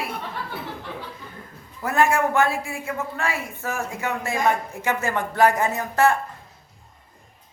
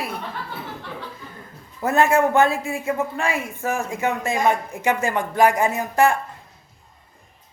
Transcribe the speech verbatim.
Wala ka mo balik diri ka Buknoy. So ikaw tayo mag ikaw tayo mag-vlog ani unta.